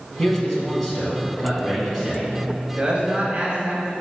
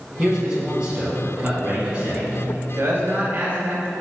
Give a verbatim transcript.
Here's this one stone cut ready for setting. Does not add enough